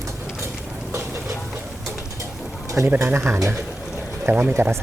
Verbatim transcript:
อันนี้เป็นร้านอาหารนะแต่ว่ามีแต่ภาษา